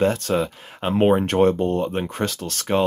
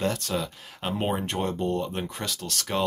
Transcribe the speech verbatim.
better and more enjoyable than Crystal Skull.